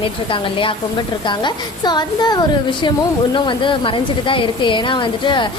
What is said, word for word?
இருக்காங்க இல்லையா, கும்பிட்டு இருக்காங்க. ஸோ அந்த ஒரு விஷயமும் இன்னும் வந்து மறைஞ்சிட்டு தான் இருக்கு. ஏன்னா வந்துட்டு